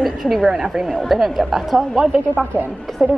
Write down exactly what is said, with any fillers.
Literally ruin every meal. They don't get better. Why'd they go back in? Because they don't